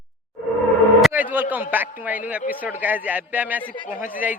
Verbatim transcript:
Welcome back to my new episode guys. एबे हम आसी पहुंच जाई